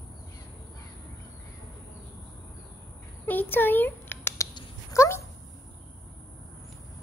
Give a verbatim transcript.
Are you tired? Come here.